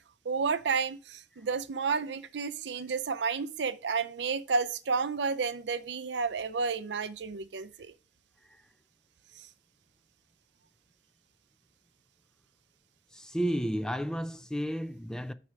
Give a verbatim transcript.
Over time, the small victories changes a mindset and make us stronger than the we have ever imagined, we can say. See, I must say that